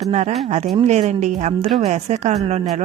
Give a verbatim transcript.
అనుకుంటున్నారా? అదేం లేదండి, అందరూ వేసవికాలంలో నెల